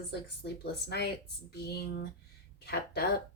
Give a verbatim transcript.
It's like sleepless nights, being kept up